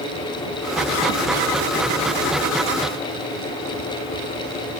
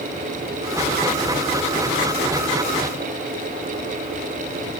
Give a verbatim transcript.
(no speech)